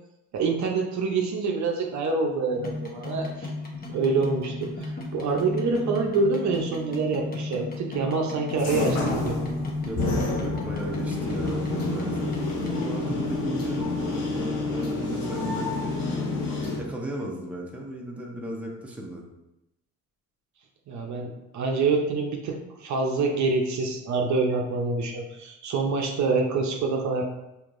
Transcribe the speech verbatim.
İnternet turu geçince birazcık ayar oldu herhalde bana. Öyle olmuştu. Bu Arda Güler'i falan gördün mü en son neler yapmış yaptık? Yamal sanki araya açtı. Bayağı geçti. Yakalayamazdı belki ama yine de biraz yaklaşırdı. Ya ben Ancelotti'nin bir tık fazla gereksiz Arda oynatmadığını düşünüyorum. Son maçta El Clasico'da falan